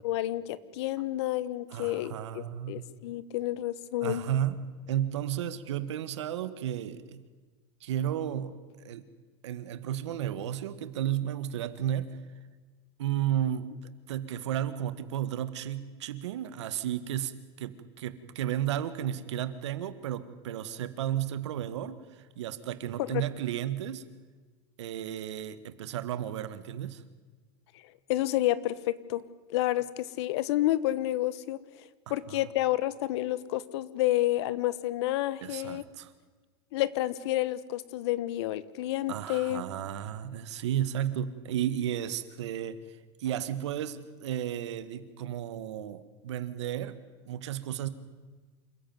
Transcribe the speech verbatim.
O alguien que atienda, alguien que, Ajá, este, sí, tienes razón. ajá. Entonces yo he pensado que quiero el, en el próximo negocio que tal vez me gustaría tener, mm, de- que fuera algo como tipo dropshipping, así que, es- que, que, que venda algo que ni siquiera tengo, pero, pero sepa dónde está el proveedor y hasta que no tenga Correcto. clientes, eh, empezarlo a mover, ¿me entiendes? Eso sería perfecto. La verdad es que sí, eso es muy buen negocio porque te Ajá, ahorras también los costos de almacenaje, exacto. le transfiere los costos de envío al cliente. Ajá, sí, exacto. Y, y este, y así puedes eh, di- como vender muchas cosas